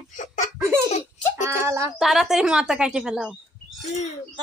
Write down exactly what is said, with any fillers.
তাড়াতাড়ি মাথা কাটে ফেলাও।